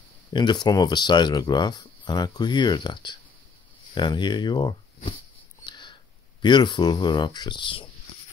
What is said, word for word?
in the form of a seismograph, and I cohere that. And here you are. Beautiful eruptions.